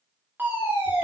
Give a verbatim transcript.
(no speech)